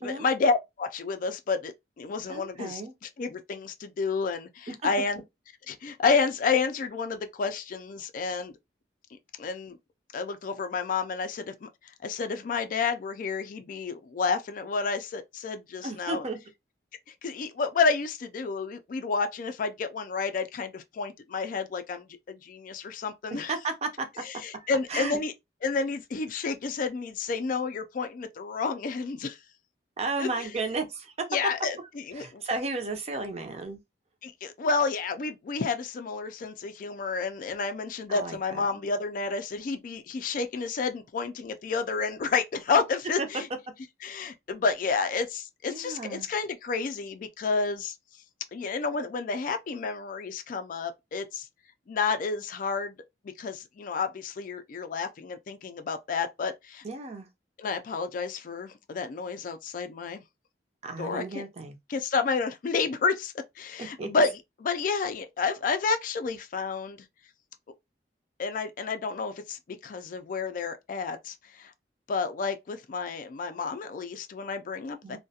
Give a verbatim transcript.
My my dad watched it with us, but it it wasn't one of his Okay. favorite things to do, and I an I ans I answered one of the questions, and and I looked over at my mom and I said, "If m" I said, "If my dad were here, he'd be laughing at what I said said just now." 'Cause he what what I used to do, we we'd watch, and if I'd get one right, I'd kind of point at my head like I'm g a genius or something. And and then he and then he'd he'd shake his head and he'd say, "No, you're pointing at the wrong end." Oh my goodness. Yeah, So he was a silly man. E e well, yeah, we we had a similar sense of humor, and and I mentioned I that to like my that. mom the other night. I said, "He'd be he's shaking his head and pointing at the other end right now if it" But yeah, it's it's just it's Yeah. kinda crazy because, you know, when when the happy memories come up, it's not as hard because, you know, obviously you're you're laughing and thinking about that, but Yeah. and I apologize for that noise outside my I door. I don't hear can't a thing. can't stop my own neighbors. But Yes. but yeah, y I've I've actually found and I and I don't know if it's because of where they're at, but, like, with my my mom, at least, when I bring up that Mhm.